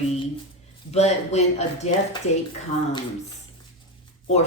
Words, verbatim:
But when a death date comes, or